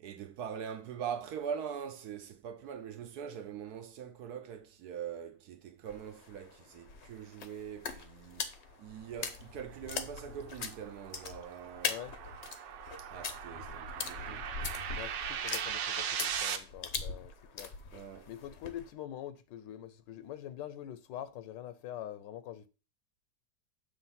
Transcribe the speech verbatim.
et de parler un peu. Bah après, voilà, hein, c'est c'est pas plus mal. Mais je me souviens, j'avais mon ancien coloc là qui, euh, qui était comme un fou là, qui faisait que jouer. Puis il, il calculait même pas sa copine tellement. Genre, euh... ouais. Ah, c'était un truc de fou. Ouais, c'est cool qu'on ait fait comme ça encore, c'est clair. Ouais. Mais il faut trouver des petits moments où tu peux jouer. Moi, c'est ce que j'ai- moi j'aime bien jouer le soir quand j'ai rien à faire, euh, vraiment quand j'ai